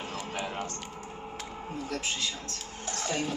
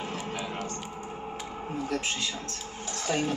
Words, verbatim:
Teraz. Mogę przysiąc. Stoimy